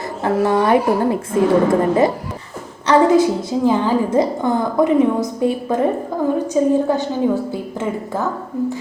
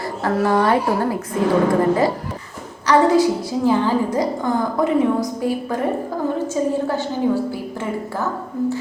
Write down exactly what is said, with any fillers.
നന്നായിട്ടൊന്ന് മിക്സ് ചെയ്ത് കൊടുക്കുന്നുണ്ട്. അതിനുശേഷം ഞാനിത് ഒരു ന്യൂസ് പേപ്പർ ഒരു ചെറിയൊരു കഷ്ണം ന്യൂസ് പേപ്പർ എടുക്കുക.